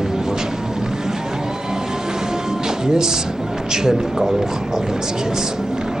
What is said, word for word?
Ես չեմ կարող առանց քեզ։